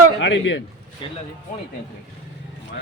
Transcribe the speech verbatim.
સાડી બેન કેટલા છે પોણી ત્રણ